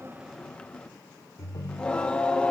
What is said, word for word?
(no speech)